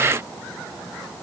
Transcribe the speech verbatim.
(no speech)